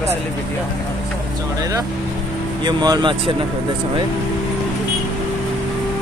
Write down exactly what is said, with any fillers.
कसैले भेटियो चढेर यो मलमा छिर्न खोज्दैछौँ है।